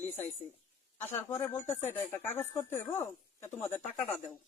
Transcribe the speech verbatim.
লিসাইছি। আসার পরে বলতেছে এটা একটা কাগজ করতে দেবো, তোমাদের টাকাটা দেও।